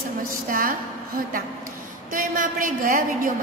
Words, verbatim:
સમજતા હતા. તો એમાં આપણે ગયા વિડીયોમાં